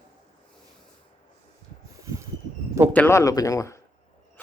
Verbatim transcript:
พวกจะรอดหรือเป็นยังวะ